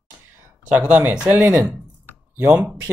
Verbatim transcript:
자, 그 다음에 셀리는 연필